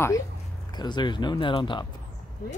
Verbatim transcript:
Why? Because there's no net on top.